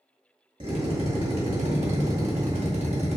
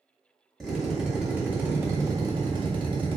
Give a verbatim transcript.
(no speech)